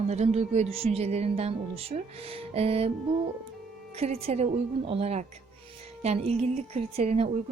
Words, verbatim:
insanların duygu ve düşüncelerinden oluşur. Bu kritere uygun olarak, yani ilgililik kriterine uygun